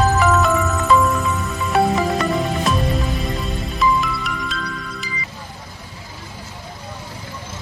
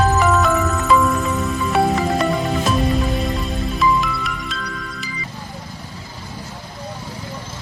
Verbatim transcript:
(no speech)